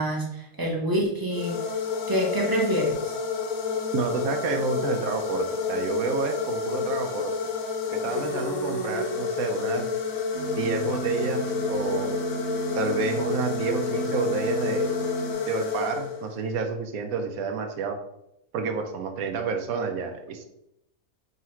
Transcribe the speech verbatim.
el whisky. ¿Qué, qué prefieres? No, tú sabes que a mí me gusta el trago fuerte. O sea, yo veo es con puro trago fuerte. Me estaba pensando en comprar, no sé, unas diez botellas o tal vez unas diez o quince botellas de, de Olpar. No sé si sea suficiente o si sea demasiado. Porque pues somos treinta personas ya. Y